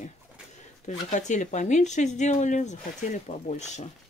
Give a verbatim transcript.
То есть захотели поменьше, сделали, захотели побольше.